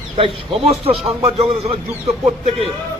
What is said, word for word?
তাই সমস্ত সংবাদ জগতের সঙ্গে যুক্ত প্রত্যেকে